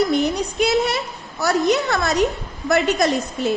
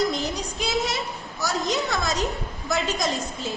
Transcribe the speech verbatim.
main scale है और ये हमारी वर्टिकल स्केल